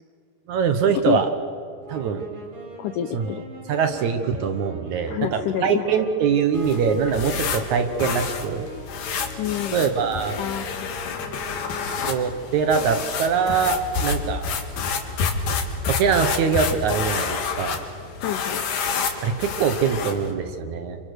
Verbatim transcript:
まあでもそういう人は多分個人的に探していくと思うんで、なんか体験っていう意味で、なんだもうちょっと体験らしく、うん、例えばお寺だったらなんかお寺の修行とかあるじゃないですか、はいはい、あれ結構受けると思うんですよね。